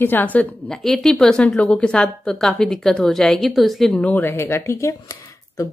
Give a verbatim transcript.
के चांसेस अस्सी परसेंट लोगों के साथ काफी दिक्कत हो जाएगी, तो इसलिए नो रहेगा। ठीक है, तो